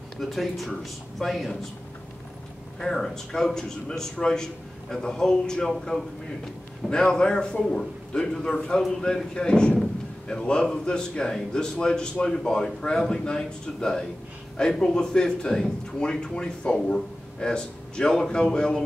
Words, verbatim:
the teachers, fans, parents, coaches, administration, and the whole Jellicoe community. Now therefore, due to their total dedication and love of this game, this legislative body proudly names today, April the fifteenth, twenty twenty-four, as Jellicoe Elementary